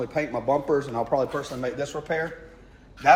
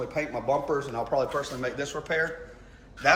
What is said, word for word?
paint my bumpers, and I'll probably personally make this repair.